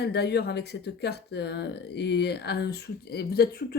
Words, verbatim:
D'ailleurs, avec cette carte, euh, et, un sout- et vous êtes soutenu